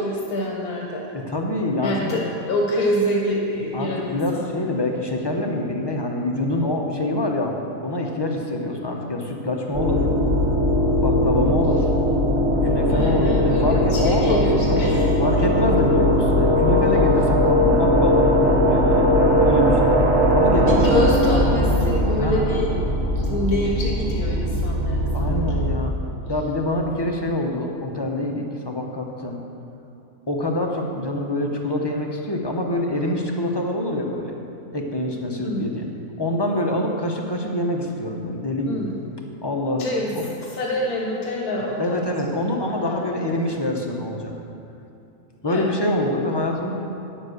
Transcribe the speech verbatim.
isteyenlerde. E tabii. Yani, yani o krize girdiği. Biraz şeydi belki şekerle mi? Ne hani vücudun o şeyi var ya, ona ihtiyaç hissediyorsun artık ya, sütlaç mı olur, baklava mı olur, künefe mi olur, fark etmez. Fark etmez de biliyor musun? Künefe de getirsen baklava öyle bir şey. Ama getirsen. Göz tatlısı böyle bir devre gidiyor insanların. Aynen ya. Ya bir de bana bir kere şey oldu, oteldeydik, sabah kalkacağım. O kadar çok canım böyle çikolata yemek istiyor ki, ama böyle erimiş çikolatalar olur ya böyle, ekmeğin üstüne sürüp yediğin. Ondan böyle alıp kaşık kaşık yemek istiyorum böyle, deli gibi. Allah. Şey, sarıyla Nutella. Evet evet, onun ama daha böyle erimiş versiyonu olacak. Böyle bir şey oldu hayatımda.